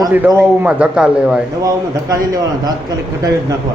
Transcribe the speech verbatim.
મોટી દવાઓમાં ધક્કા લેવાય દવાઓમાં ધક્કા નહીં લેવાના તાત્કાલિક કઢાવી જ નાખવા